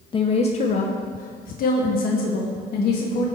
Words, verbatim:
They raised her up, still insensible, and he supported